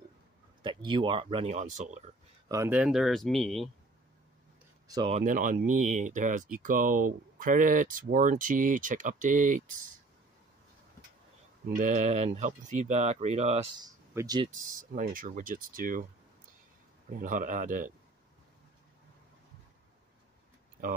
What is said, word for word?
that you are running on solar. And then there's me. So, and then on me, there's eco credits, warranty, check updates, and then help and feedback, rate us, widgets. I'm not even sure widgets do. I don't know how to add it.